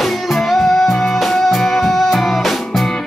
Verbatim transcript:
(no speech)